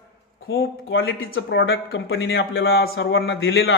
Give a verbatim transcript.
खूप क्वालिटीचं प्रॉडक्ट कंपनीने आपल्याला सर्वांना दिलेलं